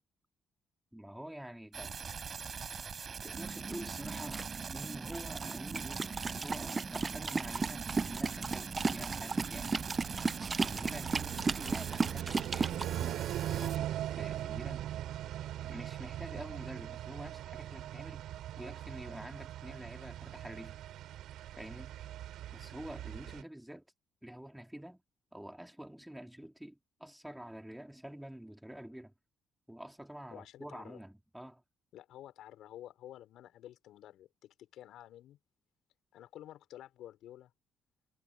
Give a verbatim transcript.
ما هو يعني طب تقدرش تقول الصراحة لأن هو يعني بُص، هو أصلًا حرِّم علينا إن إحنا نحاول يعني كبيرة مش محتاج أوي مدرب، أصل هو نفس الحاجات اللي بتتعمل ويكفي إن يبقى عندك اتنين لعيبة كرة حريفة، فاهمني؟ بس هو الموسم ده بالذات اللي هو إحنا فيه ده هو أسوأ موسم لأنشيلوتي أثّر على الريال سلبًا بطريقة كبيرة، وأثّر طبعًا على وعشان الكورة اتعرّى. عمومًا، آه. لأ هو اتعرّى، هو هو لمّا أنا قابلت مدرب تكتيكيًا أعلى منّي، أنا كل مرّة كنت بالعب جوارديولا